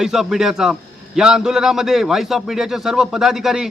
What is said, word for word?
Voice of मीडियाचा। या आंदोलनामध्ये व्हॉइस ऑफ मीडियाचे सर्व पदाधिकारी